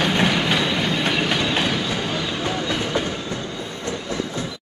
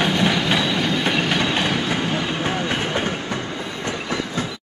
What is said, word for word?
(no speech)